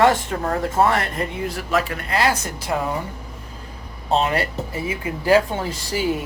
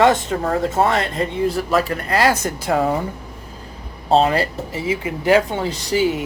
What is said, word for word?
customer, the client, had used it like an acetone on it, and you can definitely see